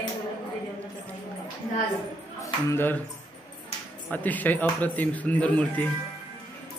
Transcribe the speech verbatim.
सुंदर, अतिशय अप्रतिम सुंदर मूर्ती।